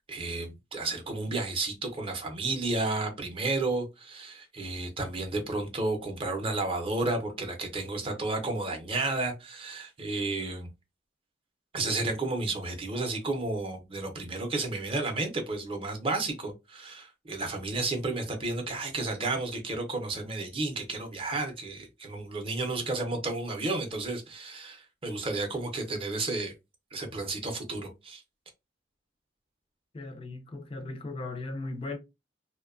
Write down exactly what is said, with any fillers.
eh, hacer como un viajecito con la familia primero, eh, también de pronto comprar una lavadora porque la que tengo está toda como dañada. eh, Esos serían como mis objetivos, así como de lo primero que se me viene a la mente, pues lo más básico. Eh, La familia siempre me está pidiendo que, ay, que salgamos, que quiero conocer Medellín, que quiero viajar, que, que no- los niños nunca se montan en un avión, entonces me gustaría como que tener ese, ese plancito a futuro. Qué rico, qué rico, Gabriel, muy bueno.